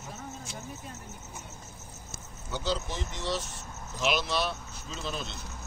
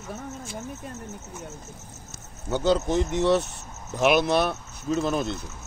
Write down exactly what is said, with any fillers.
ગમે ત્યાં નીકળી આવે છે. મગર કોઈ દિવસ ઢાળમાં સ્પીડમાં ન જઈ શકે.